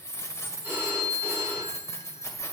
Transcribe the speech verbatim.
(no speech)